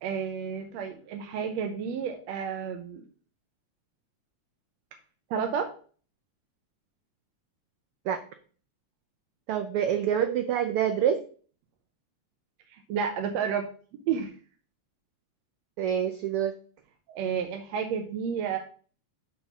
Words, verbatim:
آه طيب الحاجة دي آم، سلطة. لا. طب الجماد بتاعك ده دريس؟ لا بس قربت. ماشي دور. آه الحاجة دي